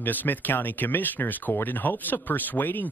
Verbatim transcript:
The Smith County Commissioner's Court in hopes of persuading